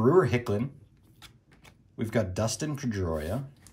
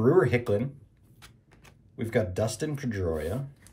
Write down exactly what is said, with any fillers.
Brewer Hicklin. We've got Dustin Pedroia.